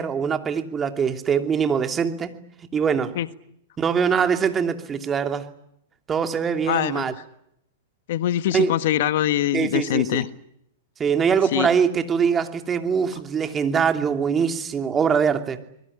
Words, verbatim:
o una película que esté mínimo decente. Y bueno, Es, no veo nada decente en Netflix, la verdad. Todo se ve bien ah, mal. es muy difícil Sí, conseguir algo de- sí, sí, sí, sí. decente. Sí, no hay algo por ahí Sí. que tú digas que esté, uff, legendario, buenísimo, obra de arte.